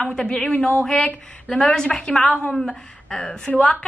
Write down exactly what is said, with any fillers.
متابعي انه هيك لما باجي بحكي معاهم في الواقع